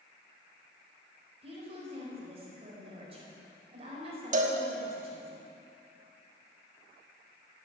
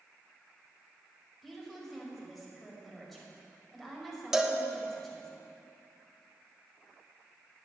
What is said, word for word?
Beautiful examples of this occur in literature, with Alma Samuel Johnson chosen.